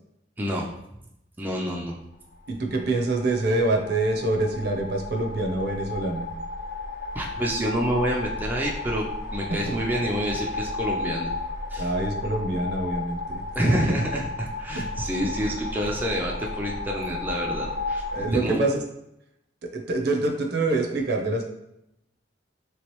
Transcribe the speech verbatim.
No, no, no, no. ¿Y tú qué piensas de ese debate sobre si la arepa es colombiana o venezolana? Pues yo no me voy a meter ahí, pero me caes muy bien y voy a decir que es colombiana. Ay, es colombiana, obviamente. Sí, sí, he escuchado ese debate por internet, la verdad. Eh, lo que Tengo, pasa es, te- te- yo, yo- yo te lo voy a explicar de las